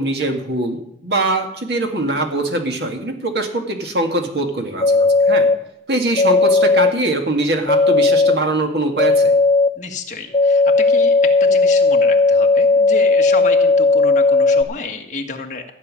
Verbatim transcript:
নিজের ভুল বা যদি এরকম না বোঝা বিষয় এগুলো প্রকাশ করতে একটু সংকোচ বোধ করি মাঝে, মাঝে। হ্যাঁ? তো এই যে এই সংকোচটা কাটিয়ে এরকম নিজের আত্মবিশ্বাসটা বাড়ানোর কোনো উপায় আছে? নিশ্চয়ই। আপনাকে একটা জিনিস মনে রাখতে হবে যে সবাই কিন্তু কোনো না কোনো সময় এই ধরনের